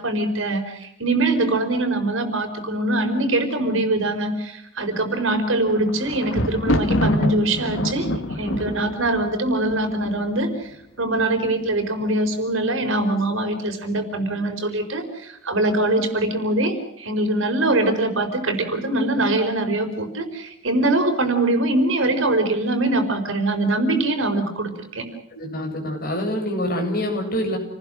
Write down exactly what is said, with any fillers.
பண்ணிட்டேன். இனிமேல் இந்த குழந்தைங்கள நம்ம தான் பார்த்துக்கணும்னு அன்னைக்கு எடுத்த முடிவு தாங்க. அதுக்கப்புறம் நாட்கள் ஓடுச்சு. எனக்கு திருமணமாகி பதினைந்து வருஷம் ஆச்சு. எனக்கு நாத்தனார் வந்துட்டு முதல் நாத்தனார வந்து ரொம்ப நாளைக்கு வீட்ல வைக்க முடியாத சூழ்நிலை. ஏன்னா, அவங்க மாமா வீட்ல சண்டை பண்றாங்கன்னு சொல்லிட்டு, அவள காலேஜ் படிக்கும்போதே எங்களுக்கு நல்ல ஒரு இடத்துல பார்த்து கட்டிக் குடுத்து, நல்ல நகையெல்லாம் நெறையா போட்டு, எந்த அளவுக்கு பண்ண முடியுமோ, இன்னைய வரைக்கும் அவளுக்கு எல்லாமே நான் பார்க்குறேங்க. அந்த நம்பிக்கைய நான் அவளுக்கு குடுத்துருக்கேன். அதுதான், அதுதான். அதாவது நீங்க ஒரு அண்ணியா மட்டும் இல்ல.